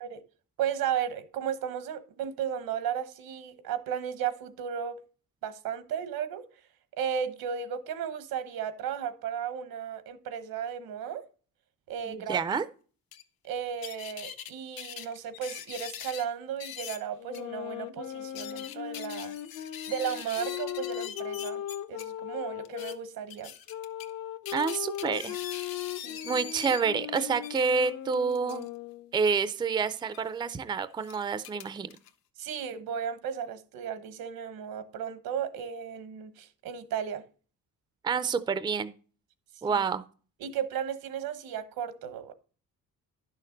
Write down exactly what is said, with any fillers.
Vale. Pues a ver, como estamos em- empezando a hablar así a planes ya futuro bastante largo, eh, yo digo que me gustaría trabajar para una empresa de moda eh, grande ¿Ya? eh, y no sé, pues ir escalando y llegar a pues una buena posición dentro de la, de la marca o pues de la empresa. Eso es como lo que me gustaría. Ah, súper. Sí. Muy chévere. O sea que tú eh, estudiaste algo relacionado con modas, me imagino. Sí, voy a empezar a estudiar diseño de moda pronto en, en Italia. Ah, súper bien. Sí. Wow. ¿Y qué planes tienes así a corto?